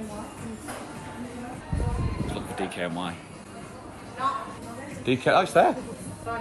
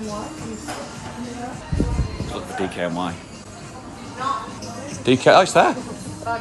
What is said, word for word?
Look for D K N Y. D K, oh, it's there.